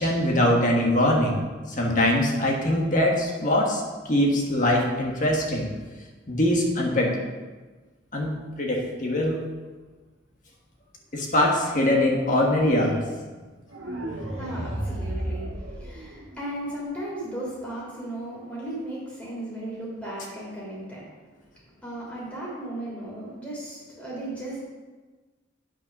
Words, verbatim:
without any warning. Sometimes I think that's what keeps life interesting. These unpredict- unpredictable sparks hidden in ordinary hours. Yeah, absolutely. And sometimes those sparks, you know, only make sense when we look back and connect them. Uh, at that moment, no, just uh, they just